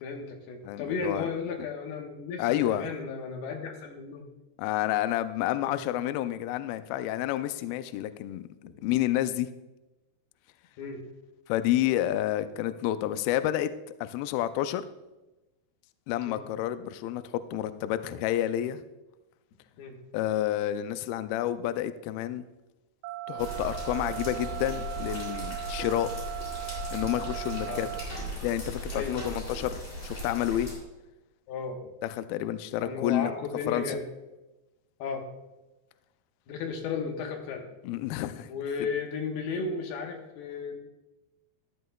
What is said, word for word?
فهمتك فهمتك فاهم اللي طبيعي ان هو هو يقول لك انا نفسي كمان، ايوه. انا انا بأدي احسن منهم. انا انا مقام عشرة منهم يا جدعان، ما ينفع يعني، انا وميسي ماشي لكن مين الناس دي؟ مم. فدي آه، كانت نقطة. بس هي بدأت ألفين وسبعتاشر لما مم. قررت برشلونة تحط مرتبات خيالية مم. آه، للناس اللي عندها، وبدأت كمان تحط أرقام عجيبة جدا للشراء، إن هم يخشوا اه. الميركاتو. يعني أنت فاكر في ايوه ايوه. ألفين وتمنتاشر شفت عملوا إيه؟ اه. دخل تقريبا اشترى كانوا كل منتخب عقودين فرنسا. جامد. اه. داخل اشترى المنتخب فعلا. وديمبلي ومش عارف،